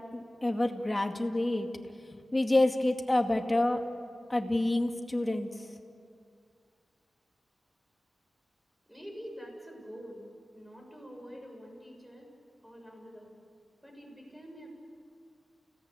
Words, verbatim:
ever graduate. We just get a better at being students. Maybe that's a goal, not to avoid one teacher or another, but it became a